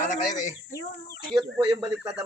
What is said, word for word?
Para kayo eh. Cute po yung baliktad.